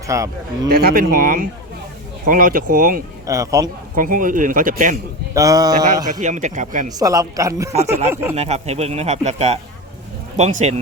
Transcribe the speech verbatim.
ครับแต่ถ้าเป็นหอมของเราจะโค้งเอ่อของของของอื่นๆเขาจะแป้นแต่ถ้ากระเทียมมันจะกลับกันสลับกันครับสลับกันนะครับให้เบิ่งนะครับแล้วก็บ้องเส้น